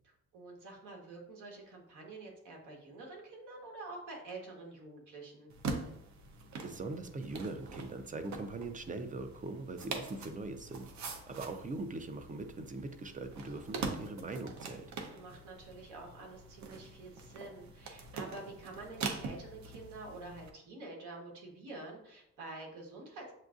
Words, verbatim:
Und sag mal, wirken solche Kampagnen jetzt eher bei jüngeren Kindern oder auch bei älteren Jugendlichen? Besonders bei jüngeren Kindern zeigen Kampagnen schnell Wirkung, weil sie offen für Neues sind. Aber auch Jugendliche machen mit, wenn sie mitgestalten dürfen und ihre Meinung zählt. Macht natürlich auch alles ziemlich viel Sinn. Aber wie kann man denn die älteren Kinder oder halt Teenager motivieren, bei Gesundheitsthemen